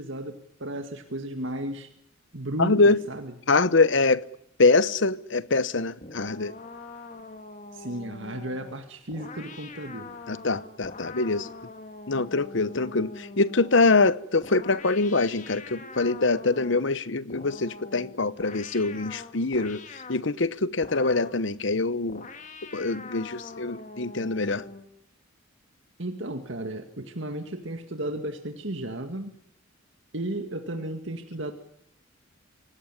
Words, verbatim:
usada para essas coisas mais brutas, hardware. Sabe? Hardware é peça, é peça, né? Hardware. Sim, a hardware é a parte física do computador. Ah, tá, tá, tá, beleza. Não, tranquilo, tranquilo. E tu tá, tu foi pra qual linguagem, cara? Que eu falei da, da, da meu, mas e você, tipo, tá em qual? Pra ver se eu me inspiro. E com o que que tu quer trabalhar também? Que aí eu, eu, eu vejo, eu entendo melhor. Então, cara, ultimamente eu tenho estudado bastante Java e eu também tenho estudado